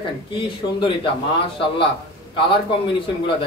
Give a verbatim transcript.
কি সুন্দর এটা, মাশাআল্লাহ। কালার কম্বিনেশন গুলো